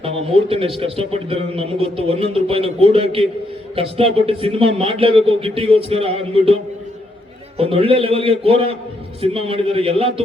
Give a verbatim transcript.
ನಮ್ಮ ಮೂರ್ತಿನ ಎಷ್ಟು ಕಷ್ಟಪಟ್ಟಿದ್ದಾರೆ ನಮ್ಗೆ ಗೊತ್ತು. ಒಂದೊಂದು ರೂಪಾಯಿನ ಕೂಡಾಕಿ ಕಷ್ಟಪಟ್ಟು ಸಿನಿಮಾ ಮಾಡ್ಲೇಬೇಕು ಗಿಟ್ಟಿಗೋಸ್ಕರ ಅಂದ್ಬಿಟ್ಟು ಒಂದೊಳ್ಳೆ ಲೆವೆಲ್ಗೆ ಕೋರ ಸಿನಿಮಾ ಮಾಡಿದ್ದಾರೆ. ಎಲ್ಲ